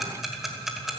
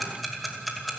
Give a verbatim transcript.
(no speech)